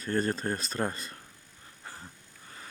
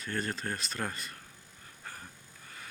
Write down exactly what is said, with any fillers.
Jedzie to jest stres.